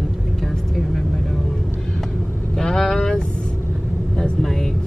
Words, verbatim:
I can still remember that one. That's, that's my